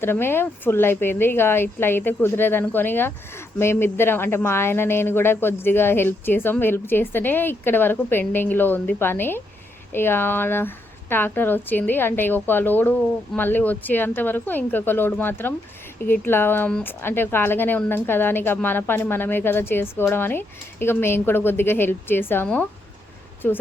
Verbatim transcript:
మాత్రమే ఫుల్ అయిపోయింది. ఇక ఇట్లా అయితే కుదరదు అనుకొని ఇక మేమిద్దరం అంటే మా ఆయన నేను కూడా కొద్దిగా హెల్ప్ చేసాం. హెల్ప్ చేస్తేనే ఇక్కడ వరకు పెండింగ్లో ఉంది పని. ఇక ట్రాక్టర్ వచ్చింది అంటే ఒక లోడు మళ్ళీ వచ్చేంత వరకు ఇంకొక లోడు మాత్రం ఇక ఇట్లా అంటే కాలగానే ఉన్నాం కదా అని ఇక మన పని మనమే కదా చేసుకోవడం అని ఇక మేము కూడా కొద్దిగా హెల్ప్ చేసాము.